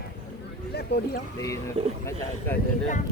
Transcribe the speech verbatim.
ตัวเดียวดีนะไม่ใช่ใช่เดิน